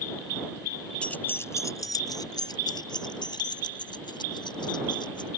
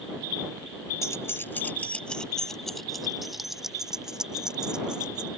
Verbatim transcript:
(no speech)